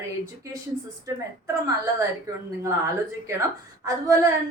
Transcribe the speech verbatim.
Education system എത്ര നല്ലതായിരിക്കും എന്ന് നിങ്ങൾ ആലോചിക്കണം. അതുപോലെ തന്നെ